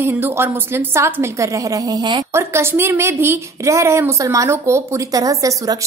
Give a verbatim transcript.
हिंदू और मुस्लिम साथ मिलकर रह रहे हैं और कश्मीर में भी रह रहे मुसलमानों को पूरी तरह से सुरक्षा